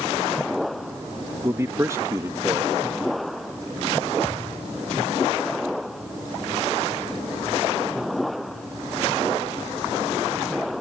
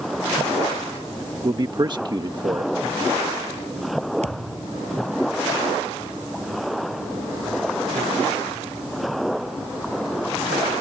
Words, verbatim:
will be persecuted for it.